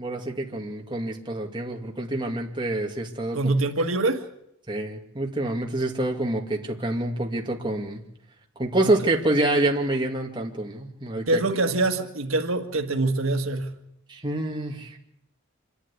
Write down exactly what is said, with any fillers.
Ahora sí que con, con mis pasatiempos, porque últimamente sí he estado ¿Con tu como tiempo que, libre? sí, últimamente sí he estado como que chocando un poquito con, con cosas que pues ya, ya no me llenan tanto, ¿no? No hay ¿Qué que es lo que hacías y qué es lo que te gustaría hacer? Mm,